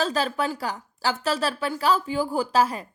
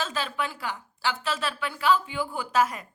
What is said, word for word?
दर्पण का अवतल दर्पण का उपयोग होता है।